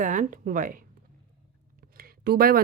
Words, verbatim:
and y. two by one